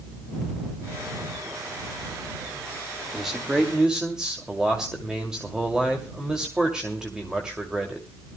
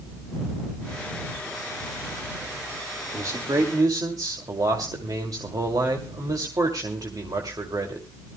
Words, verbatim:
It is a great nuisance, a loss that maims the whole life, a misfortune to be much regretted.